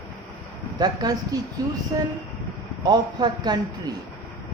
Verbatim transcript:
The constitution of a country